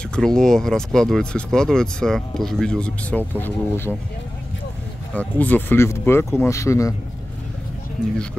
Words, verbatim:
Крыло раскладывается и складывается. Тоже видео записал, тоже выложу. Кузов лифтбэк у машины. Не вижу,